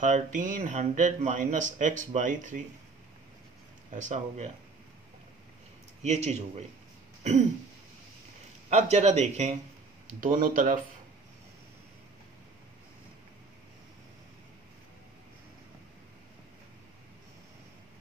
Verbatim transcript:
Thirteen hundred minus x by three, ऐसा हो गया, ये चीज़ हो गई। अब जरा देखें दोनों तरफ,